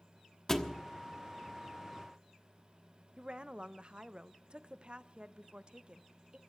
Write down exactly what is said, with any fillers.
He ran along the high road, took the path he had before taken. It